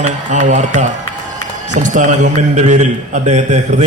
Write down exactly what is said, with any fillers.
ആ വാർത്ത സംസ്ഥാന ഗവൺമെന്റിന്റെ പേരിൽ അദ്ദേഹത്തെ ഹൃദയ